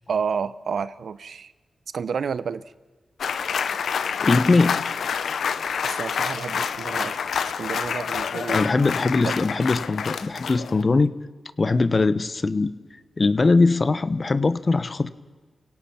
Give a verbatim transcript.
اه اه على الحواوشي. اسكندراني ولا بلدي؟ الاثنين. بس انا بصراحه بحب اسكندراني أكتر. اسكندراني ده بالنسبه انا لي بحب بحب الاس- بحب الاسكندراني بحب الاسكندراني وبحب البلدي، بس ال- البلدي الصراحه بحبه اكتر عشان خاطر